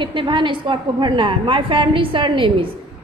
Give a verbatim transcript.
कितने बहन है इसको आपको भरना है। My family sir name is